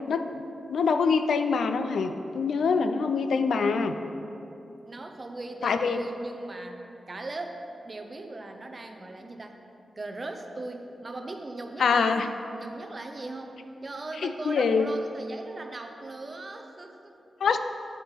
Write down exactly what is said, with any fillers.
Nó nó đâu có ghi tên bà đâu Hà. Tôi nhớ là nó không ghi tên bà. Nó không ghi tên Tại vì tôi, nhưng mà cả lớp đều biết là nó đang gọi là gì ta, crush tôi. Mà bà biết nhục nhất à. là nhục nhất là cái gì không? Trời ơi, bà cô đâu lôi cái tờ giấy đó là đọc nữa.